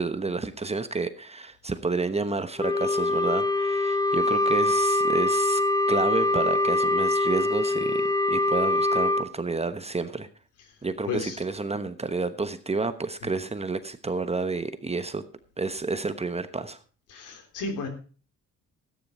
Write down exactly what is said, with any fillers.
de las situaciones que se podrían llamar fracasos, ¿verdad? Yo creo que es, es clave para que asumes riesgos y, y puedas buscar oportunidades siempre. Yo creo pues, que si tienes una mentalidad positiva, pues crees en el éxito, ¿verdad? Y, y eso es, es el primer paso. Sí, bueno.